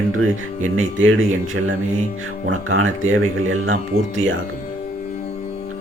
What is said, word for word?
என்று என்னை தேடு என் செல்லமே, உனக்கான தேவைகள் எல்லாம் பூர்த்தியாகும்.